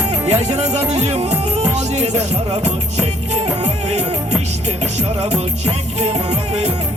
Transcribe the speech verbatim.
Yaşanan satıcım. İçtim şarabı çektim rakıyı. İçtim şarabı çektim rakıyı.